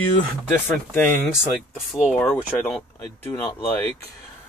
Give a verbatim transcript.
few different things like the floor, which I don't, I do not like.